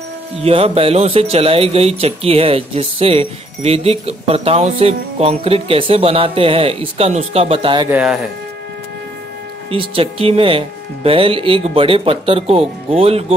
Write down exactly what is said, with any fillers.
यह बैलों से चलाई गई चक्की है जिससे वैदिक प्रथाओं से कंक्रीट कैसे बनाते हैं इसका नुस्खा बताया गया है। इस चक्की में बैल एक बड़े पत्थर को गोल गोल